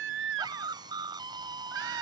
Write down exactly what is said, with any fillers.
(no speech)